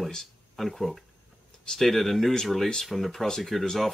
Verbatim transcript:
unquote, stated a news release from the prosecutor's office.